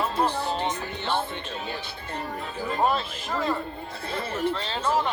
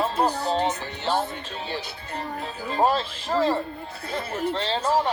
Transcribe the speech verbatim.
Number on the long to it. Right, sure. You were playing on